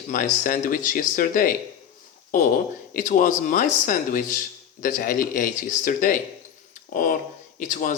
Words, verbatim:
my sandwich yesterday. Or it was my sandwich that Ali ate yesterday. Or it was